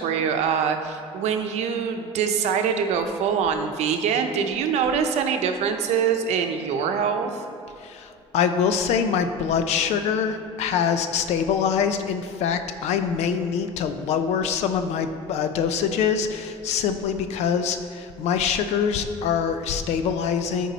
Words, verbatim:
For you. Uh, when you decided to go full on vegan, did you notice any differences in your health? I will say my blood sugar has stabilized. In fact, I may need to lower some of my uh, dosages simply because my sugars are stabilizing